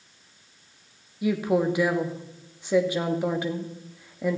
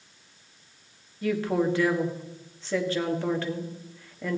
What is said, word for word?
"You poor devil!" said John Thornton, and